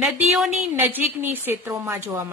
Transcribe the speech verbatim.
નદીઓની નજીકની ક્ષેત્રોમાં જોવા મળે